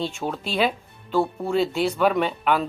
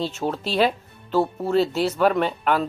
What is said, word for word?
नहीं छोड़ती है तो पूरे देश भर में आंदोलन